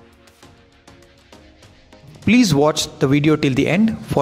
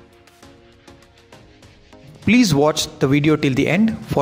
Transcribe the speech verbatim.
Please watch the video till the end for